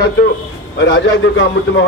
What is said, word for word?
రాజాది కామూర్తి